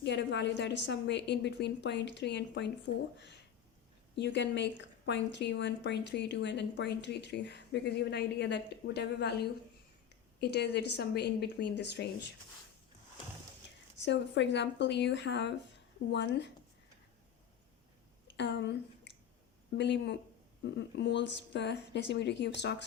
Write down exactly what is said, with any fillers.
get a value that is somewhere in between zero point three and zero point four, you can make zero point three one, zero point three two and then zero point three three, because you have an idea that whatever value it is, it is somewhere in between this range. So for example, you have one um, millimoles per decimeter cube stock